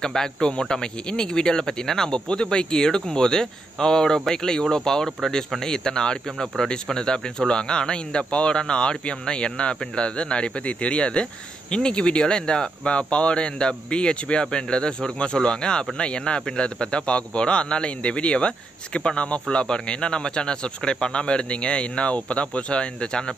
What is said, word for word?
Come back to Motamaki. இன்னைக்கு வீடியோல பாத்தீங்கன்னா நம்ம புது பைக் எடுக்கும்போது அவரோட பைக்ல இவ்வளவு பவர் ப்ரொடியூஸ் பண்ணி இத்தனை ஆர்பிஎம் ல ப்ரொடியூஸ் பண்ணுது அப்படினு சொல்லுவாங்க. ஆனா இந்த பவரான ஆர்பிஎம் னா என்ன அப்படின்றது நிறைய பேருக்கு தெரியாது. இன்னைக்கு வீடியோல இந்த பவர் இந்த பிஹெச்பி அப்படின்றத சுருக்கமா சொல்லுவாங்க. அப்படினா என்ன அப்படின்றத பத்தி பார்க்க போறோம். அதனால இந்த வீடியோவை ஸ்கிப் பண்ணாம ஃபுல்லா பாருங்க. இன்னும் நம்ம சேனலை சப்ஸ்கிரைப் பண்ணாம இருந்தீங்க, இன்னும் இப்போதான் புதுசா இந்த சேனலை